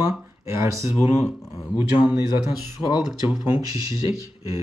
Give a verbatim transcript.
Ama eğer siz bunu bu canlıyı zaten su aldıkça bu pamuk şişecek.